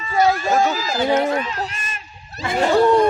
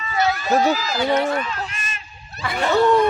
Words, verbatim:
Yun na yun.